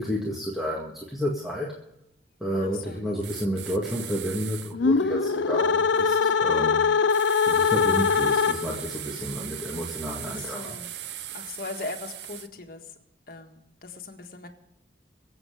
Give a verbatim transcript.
Wie sieht es zu, deinem, zu dieser Zeit? Äh, wird dich immer so ein bisschen mit Deutschland verwendet, obwohl du jetzt gegangen bist. Ähm, wie dich verbunden fühlst, das meinte ich so ein bisschen mit emotionalen Angaben. Ach so, also eher was Positives. Ähm, das ist so ein bisschen mein